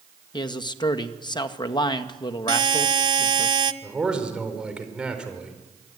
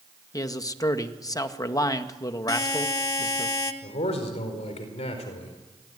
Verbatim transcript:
He is a sturdy, self-reliant little rascal. Is the... the horses don't like it, naturally.